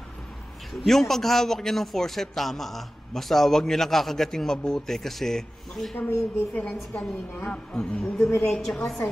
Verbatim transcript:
Yung paghawak niya ng forceps, tama ah. Basta wag niyo lang kakagating mabuti kasi... Makita mo yung difference kanina. Mm-hmm. Yung dumiretso ka sa